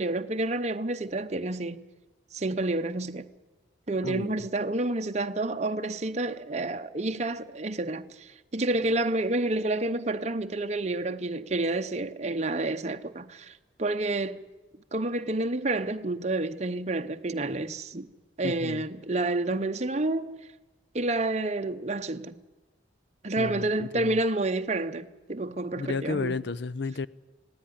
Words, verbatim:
libros, porque en realidad Mujercitas tiene así cinco libros, no sé qué. Tipo, tiene Mujercitas uno, Mujercitas dos, Hombrecitos, eh, Hijas, etcétera. Y yo creo que la, la que mejor transmite lo que el libro quería decir es la de esa época. Porque como que tienen diferentes puntos de vista y diferentes finales. Eh, uh-huh. La del dos mil diecinueve y la de los ochenta. Realmente uh-huh. terminan muy diferentes. Tipo, con perspectiva. Tendría que ver, entonces me interesa